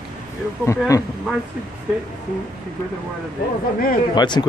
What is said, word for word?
Eu comprei mais de cinquenta moedas dele. Mais de cinquenta